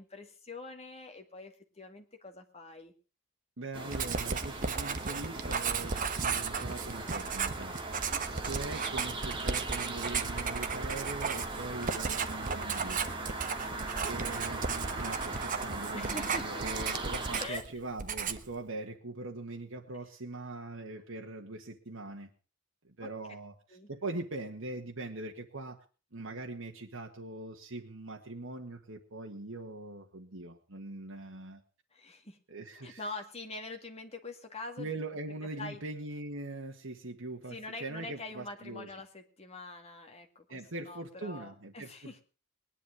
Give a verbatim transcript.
Impressione e poi effettivamente cosa fai? Beh, allora da questo punto lì, ehm, sono soddisfatto perché comunque cerco di non rimanere e poi lasciami dormire. Ehm, no scherzando, ehm, però cioè ci vado, dico: "Vabbè recupero domenica prossima, ehm, per due settimane." Però Okay. e poi dipende eh, dipende perché qua magari mi hai citato, sì, un matrimonio che poi io oddio, non No, sì, mi è venuto in mente questo caso Quello giusto è uno perché degli sai impegni ehm, sì, sì, più Sì, non fasti è cioè non non è è che è che hai più un matrimonio alla fastidiosi. settimana, ecco, Eh, questo per no, fortuna, però e eh per for sì.